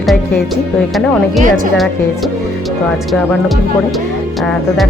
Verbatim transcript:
এটাই খেয়েছি। তো এখানে অনেকেই আছে যারা খেয়েছে, তো আজকে আবার নতুন করে তো দেখ